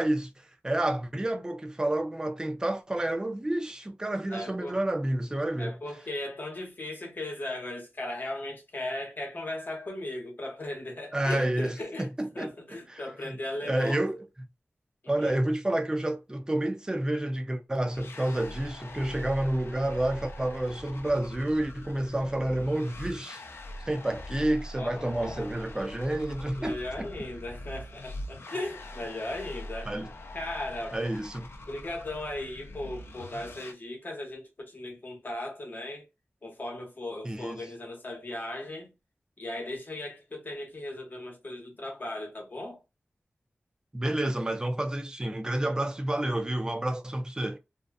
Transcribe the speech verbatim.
isso. É abrir a boca e falar alguma, tentar falar, eu, vixe, o cara vira É, seu melhor por- amigo, você vai é ver. porque é tão difícil que eles, "Ah, agora esse cara realmente quer, quer conversar comigo para aprender, É, para aprender é, alemão. eu, olha, eu vou te falar que eu já eu tomei de cerveja de graça por causa disso, porque eu chegava no lugar lá e falava, eu sou do Brasil, e começava a falar alemão, vixe, senta aqui que você vai Ó, tomar uma cerveja com a gente. melhor ainda. Melhor ainda. Cara, É isso. brigadão aí por, por dar essas dicas. A gente continua em contato, né? Conforme eu for, eu for Isso. organizando essa viagem. E aí deixa eu ir aqui que eu tenho que resolver umas coisas do trabalho, tá bom? Beleza, mas vamos fazer isso sim. Um grande abraço e valeu, viu? Um abração para você.